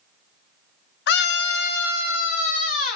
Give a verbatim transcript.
(no speech)